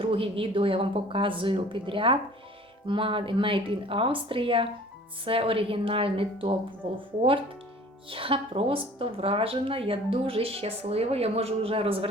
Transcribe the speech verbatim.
Друге відео я вам показую підряд. Made in Austria. Це оригінальний топ Wolford. Я просто вражена, я дуже щаслива, я можу вже розвернути.